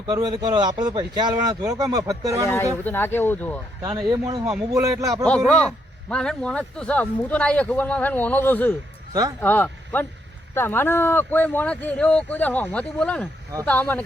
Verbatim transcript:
કરવું તો કરો, આપણે તો પૈસા આલવાના થોડો કામ મફત કરવાનું છે. એવું તો ના કેવું જો તાને એ માણસ હું બોલે એટલે આપણે બ્રો મારા ફ્રેન્ડ મોણસ તો છે, હું તો ના ખબર મારા ફ્રેન્ડ મોનો તો છું. હા પણ તમને કોઈ મોણસ એવો કોઈ હોમાંથી બોલે ને તો મને